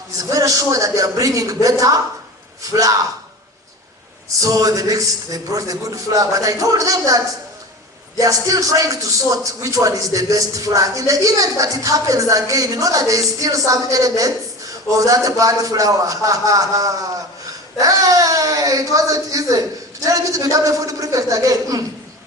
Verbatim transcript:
It's very sure that they are bringing better flour. So the next, they brought the good flour, but I told them that they are still trying to sort which one is the best flour. In the event that it happens again, you know that there is still some elements of that bad flour. Hey, it wasn't easy. Tell me to become a food prefect again. Mm.